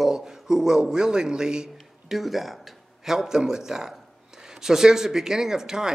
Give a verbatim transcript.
who will willingly do that. Help them with that. So since the beginning of time,